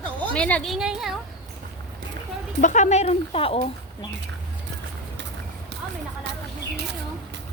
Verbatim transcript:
May nag-ingay nga oh. Baka mayroong tao. Ah, may nakalatag na din oh.